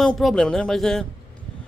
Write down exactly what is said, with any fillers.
Não é um problema, né? Mas é...